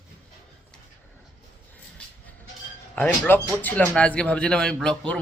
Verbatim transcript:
আমি ব্লগ করছিলাম না, আজকে ভাবছিলাম আমি ব্লগ করব।